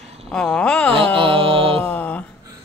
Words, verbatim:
Oh. Uh-oh.